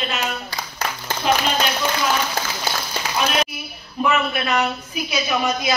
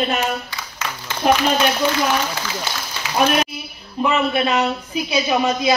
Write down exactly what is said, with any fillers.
Swapna Debbarma, Honorary Moram Ganang, C K Jamatia.